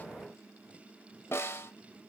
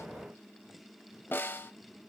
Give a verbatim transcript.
(no speech)